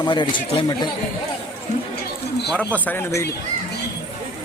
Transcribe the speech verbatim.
மாதிரி ஆயிடுச்சு கிளைமேட்டு. வரப்போ சரியான வெயில்.